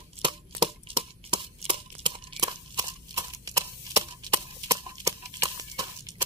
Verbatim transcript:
(no speech)